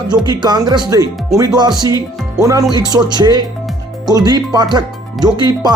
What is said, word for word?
ਜੋ ਕਿ ਕਾਂਗਰਸ ਦੇ ਉਮੀਦਵਾਰ ਸੀ, ਉਹਨਾਂ ਨੂੰ ਇੱਕ ਸੌ ਛੇ, ਕੁਲਦੀਪ ਪਾਠਕ ਜੋ ਕਿ